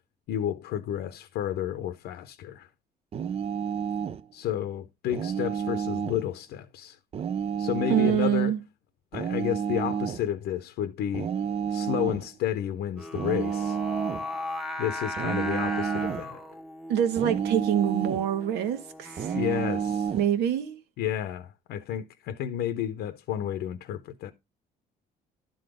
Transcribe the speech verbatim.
you will progress further or faster. So big steps versus little steps. So maybe another, I, I guess the opposite of this would be slow and steady wins the race. This is kind of the opposite of that. This is like taking more risks? Yes. Maybe? Yeah, I think I think maybe that's one way to interpret that.